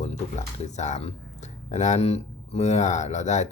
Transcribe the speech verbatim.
ผลทุกหลักคือสามดังนั้นเมื่อเราได้